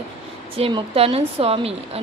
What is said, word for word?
જે મુક્તાનંદ સ્વામી